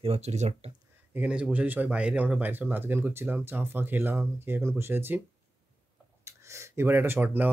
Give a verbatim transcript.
দেখতে পাচ্ছ রিসর্টটা। এখানে এসে বসে আছি সবাই বাইরে, আমরা বাইরে সব নাচ গান করছিলাম, চা ফা খেলাম, খেয়ে এখন বসে আছি। এবার একটা শর্ট নেওয়া